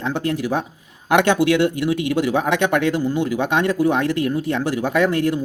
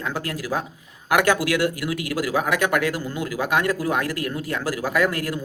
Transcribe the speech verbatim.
അൻപത്തിയഞ്ച് രൂപ, അടയ്ക്ക പുതിയത് ഇരുന്നൂറ്റി ഇരുപത് രൂപ, അടയ്ക്ക പഴയത് മുന്നൂറ് രൂപ, കാഞ്ഞിരക്കുരു ആയിരത്തി എണ്ണൂറ്റി അൻപത് രൂപ, കയർ നേരിയത്